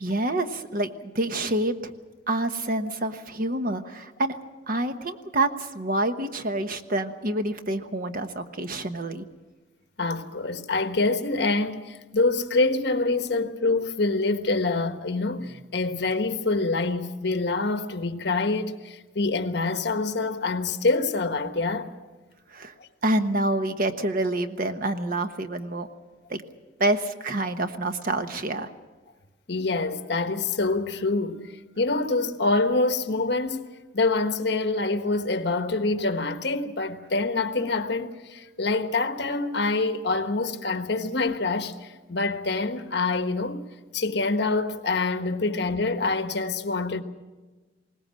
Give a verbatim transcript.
Yes, like they shaped our sense of humor, and I think that's why we cherish them even if they haunt us occasionally. Of course, I guess in the end, those cringe memories are proof we lived a la, you know, a very full life. We laughed, we cried, we embarrassed ourselves, and still survived. Yeah. And now we get to relive them and laugh even more. Like, best kind of nostalgia. Yes, that is so true. You know, those almost moments, the ones where life was about to be dramatic, but then nothing happened. Like that time, I almost confessed my crush, but then I, you know, chickened out and pretended I just wanted